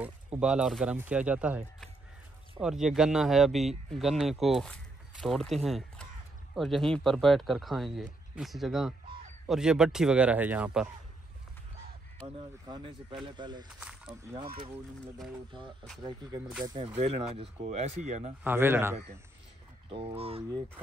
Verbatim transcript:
उबाला और गर्म किया जाता है। और ये गन्ना है, अभी गन्ने को तोड़ते हैं और यहीं पर बैठ कर खाएंगे इसी जगह। और ये भट्ठी वगैरह है यहाँ पर। खाना खाने से पहले पहले अब यहाँ पे वो नहीं लगा, वो था असरैकी के अंदर कहते हैं वेलना, जिसको ऐसे ही है ना, हाँ वेलना कहते हैं। तो ये